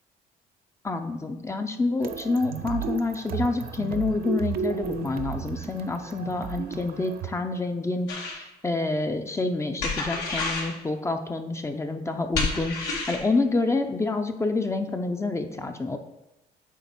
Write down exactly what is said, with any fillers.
Anladım. Yani, şimdi bu chino pantolonlar, işte, birazcık kendine uygun renkleri de bulman lazım. Senin aslında, hani, kendi ten rengin, eee, şey mi, işte, sıcak tenli mi, soğuk alt tonlu şeylere mi daha uygun? Hani, ona göre birazcık böyle bir renk analizine de ihtiyacın ol